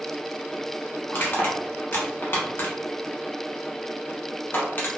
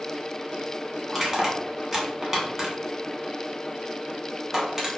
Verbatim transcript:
(no speech)